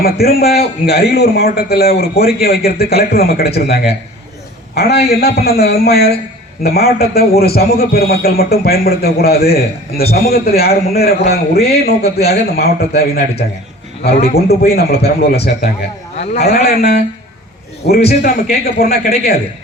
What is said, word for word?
நம்ம திரும்ப இங்கே அரியலூர் மாவட்டத்தில் ஒரு கோரிக்கையை வைக்கிறதுக்கு கலெக்டர் நம்ம கிடைச்சிருந்தாங்க. ஆனால் என்ன பண்ண அந்த அம்மையார் இந்த மாவட்டத்தை ஒரு சமூக பெருமக்கள் மட்டும் பயன்படுத்தக்கூடாது, இந்த சமூகத்தில் யாரும் முன்னேறக்கூடாது ஒரே நோக்கத்துக்காக இந்த மாவட்டத்தை வீணாடிச்சாங்க. மறுபடியும் கொண்டு போய் நம்மளை பெரம்பலூரில் சேர்த்தாங்க. அதனால என்ன ஒரு விஷயத்தை நம்ம கேட்க போறோம்னா கிடைக்காது.